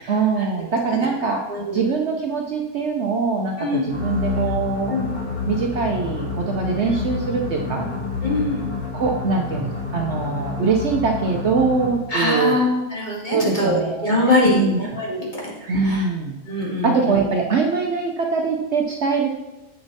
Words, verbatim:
うーん、だからなんか、自分の気持ちっていうのを、なんかこう自分でこう、短い言葉で練習するっていうか、うん。こう、なんていうんですか、あの、嬉しいんだけどっていう、ああ、なるほどね、そうですちょっと、よね。やんわりうん。やんわりみたいな。うーん。うんうん。あとこうやっぱり曖昧な言い方で言って伝え